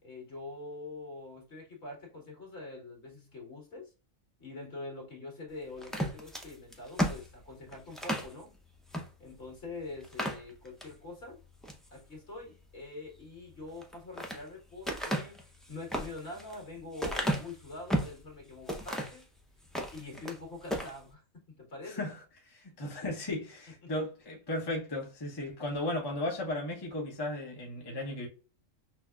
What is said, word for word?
Eh, yo estoy aquí para darte consejos de las veces que gustes y dentro de lo que yo sé de o lo que he experimentado, pues aconsejarte un poco, ¿no? Entonces, eh, cualquier cosa, aquí estoy eh, y yo paso a retirarme porque no he comido nada, vengo muy sudado, el sol me quemó bastante y estoy un poco cansado, ¿te parece? Total, sí, no, eh, perfecto, sí, sí. Cuando, bueno, cuando vaya para México, quizás en, en el año que